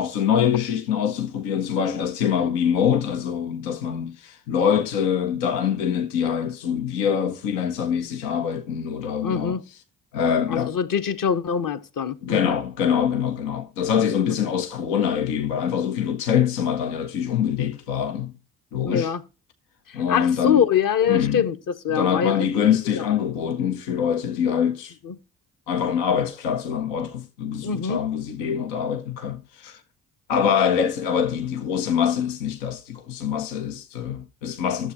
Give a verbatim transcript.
auch so neue Geschichten auszuprobieren, zum Beispiel das Thema Remote, also dass man Leute da anbindet, die halt so wie wir Freelancer-mäßig arbeiten oder Mhm. äh, Also ja, so Digital Nomads dann. genau, genau, genau, genau. Das hat sich so ein bisschen aus Corona ergeben, weil einfach so viele Hotelzimmer dann ja natürlich unbelegt waren, logisch. Ja. Ach Und so, dann, ja, ja, hm, stimmt. Das dann wär, hat war ja man die echt günstig schwer. angeboten für Leute, die halt Mhm. einfach einen Arbeitsplatz oder einen Ort ge- gesucht Mhm. haben, wo sie leben und arbeiten können. Aber letztendlich, aber die, die große Masse ist nicht das. Die große Masse ist, äh, ist Massen.